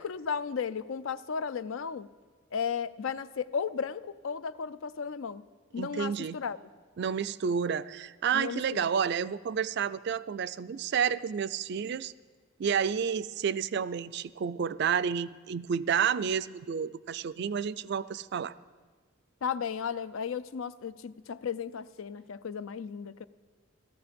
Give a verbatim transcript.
cruzar um dele com um pastor alemão, é, vai nascer ou branco ou da cor do pastor alemão. Não nasce misturado. Não mistura. Ai, Não que mistura. legal. Olha, eu vou conversar, vou ter uma conversa muito séria com os meus filhos. E aí, se eles realmente concordarem em, em cuidar mesmo do, do cachorrinho, a gente volta a se falar. Tá bem, olha, aí eu te mostro, eu te, te apresento a cena, que é a coisa mais linda que eu